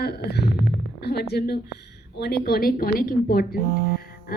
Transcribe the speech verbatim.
আমার জন্য অনেক অনেক অনেক ইম্পর্টেন্ট।